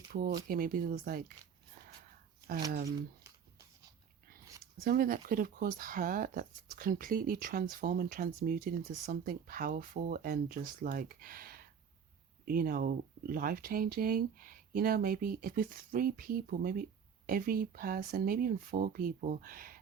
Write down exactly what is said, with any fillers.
people. Okay, maybe it was like um something that could have caused hurt that's completely transformed and transmuted into something powerful and just like, you know, life-changing. You know, maybe if with three people, maybe every person, maybe even four people,